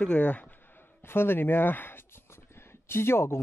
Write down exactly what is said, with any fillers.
这个村子里面鸡叫工